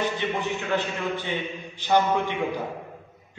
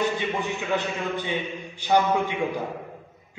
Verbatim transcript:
যে বৈশিষ্ট্যটা সেটা হচ্ছে সাম্প্রতিকতা।